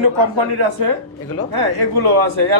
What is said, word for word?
কোম্পানির আছে এগুলো, হ্যাঁ এগুলো আছে।